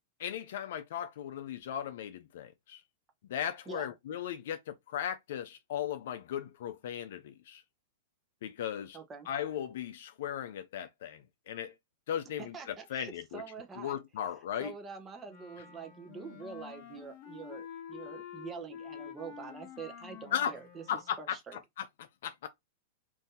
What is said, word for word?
anytime I talk to one of these automated things, that's where yeah. I really get to practice all of my good profanities, because okay. I will be swearing at that thing and it doesn't even get offended, so which is the worst part, right? So would I. My husband was like, "You do realize you're you're you're yelling at a robot." I said, "I don't care. This is frustrating."